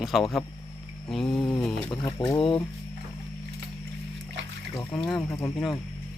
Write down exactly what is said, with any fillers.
เขาครับนี่เบิ่งครับผมดอกงามๆครับผมพี่น้อง